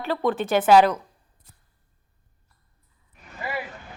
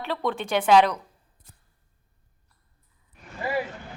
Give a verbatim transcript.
పూర్తి చేశారు.